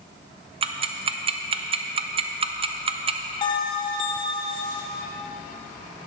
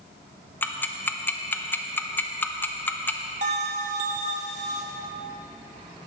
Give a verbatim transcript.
(no speech)